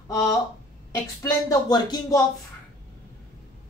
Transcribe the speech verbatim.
uh, explain the working of